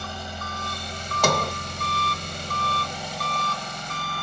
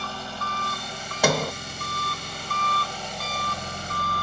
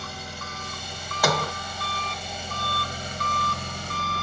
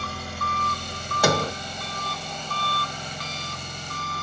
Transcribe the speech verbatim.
(no speech)